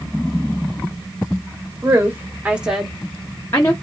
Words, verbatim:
"Ruth," I said, "I know